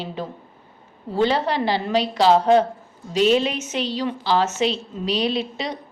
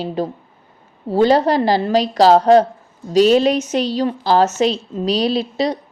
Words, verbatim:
வேண்டும். உலக நன்மைக்காக வேலை செய்யும் ஆசை மேலிட்டு